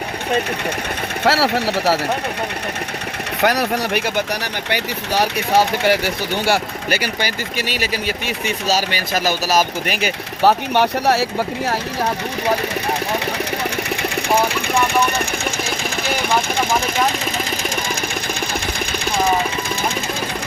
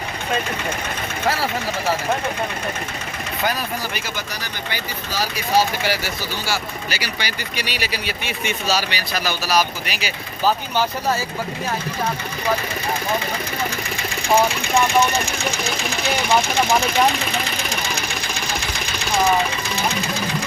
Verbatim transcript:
Final final बता दें। Final final भाई का बताना है, मैं पैंतीस हज़ार के हिसाब से पहले दोस्तों दूंगा, लेकिन पैंतीस की नहीं, लेकिन ये तीस तीस हज़ार में इंशाल्लाह ताला आपको देंगे। बाकी माशाल्लाह एक बकरियाँ आई जहाँ दूध वाली और और इंशाल्लाह इनके माशाल्लाह मालिकान